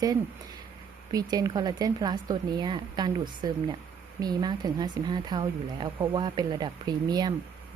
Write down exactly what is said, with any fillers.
เช่น V-Gen Collagen Plus ตัวนี้การดูดซึมเนี่ยมีมากถึงห้าสิบห้าเท่าอยู่แล้วเพราะว่าเป็นระดับพรีเมียม